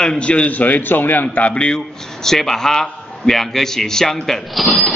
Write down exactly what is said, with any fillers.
M 就是所谓重量 W， 所以把它两个写相等。